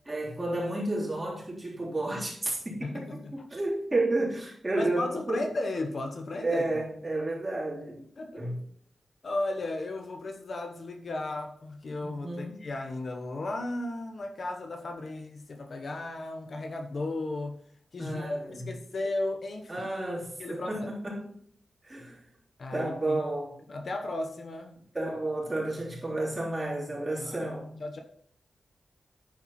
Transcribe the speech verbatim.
É, quando é muito exótico, tipo bode, assim. Mas pode Eu- surpreender, pode surpreender. É, é verdade. Olha, eu vou precisar desligar, porque eu vou ter que ir Uhum. ainda lá na casa da Fabrícia para pegar um carregador que João Ah, esqueceu, enfim, ah, aquele processo. tá Aí, bom. até a próxima. Tá bom, outra hora a gente conversa mais. Ah, Abração. tchau, tchau.